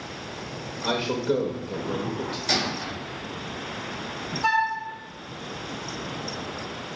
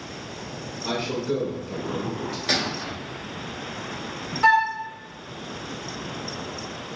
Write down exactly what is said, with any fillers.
I shall go for a moment.